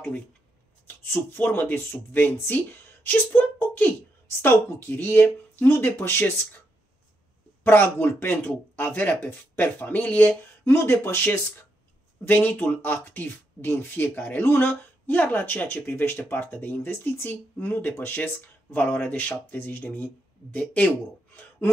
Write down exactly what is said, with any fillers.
sub formă de subvenții și spun ok, stau cu chirie, nu depășesc pragul pentru averea pe, per familie, nu depășesc venitul activ din fiecare lună, iar la ceea ce privește partea de investiții, nu depășesc valoarea de șaptezeci de mii de euro.